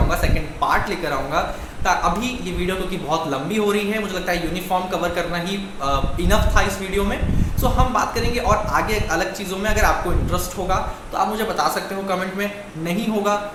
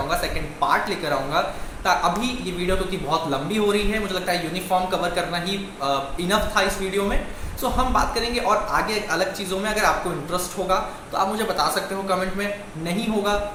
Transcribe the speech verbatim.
आऊँगा, second part लेकर आऊँगा। अभी ये वीडियो क्योंकि बहुत लंबी हो रही है, मुझे लगता है यूनिफॉर्म कवर करना ही इनफ था इस वीडियो में। सो so, हम बात करेंगे और आगे अलग चीज़ों में। अगर आपको इंटरेस्ट होगा तो आप मुझे बता सकते हो कमेंट में, नहीं होगा